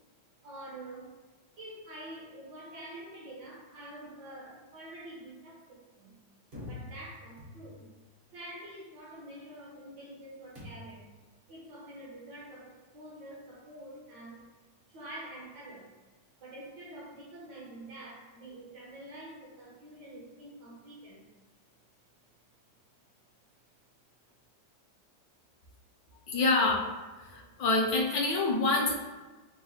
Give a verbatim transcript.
Or uh, if I were talented enough, I would uh, already be successful. But that's not true. Clarity is not a measure of intelligence or talent. It's often a result of exposure, support, and trial and error. But instead of recognizing that, we internalize the confusion is incompetence. Yeah, uh, and, and you know, once